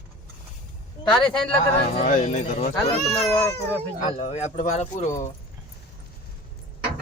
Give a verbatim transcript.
તારે સાઈન લગાવવાનું છે. હા એ નહીં કરવા. હાલો તમારો વારો પૂરો થઈ ગયો. હાલો હવે આપણો વારો પૂરો.